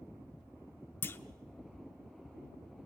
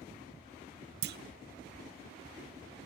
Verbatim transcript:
(no speech)